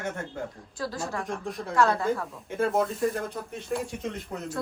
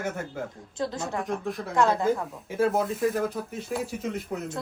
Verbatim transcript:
টাকা থাকবে আপু, চোদ্দশো টাকা। চোদ্দশো টাকা থাকবে। এটার বডি সাইজ হবে ছত্রিশ থেকে ছেচল্লিশ পর্যন্ত।